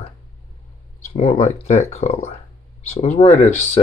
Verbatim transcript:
It's more like that color. So it's right at a seven.